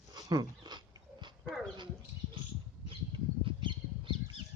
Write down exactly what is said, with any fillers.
哼